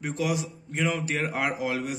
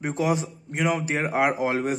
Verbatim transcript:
because you know there are always